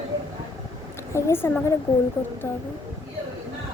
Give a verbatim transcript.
I guess আমাকে গোল করতে হবে।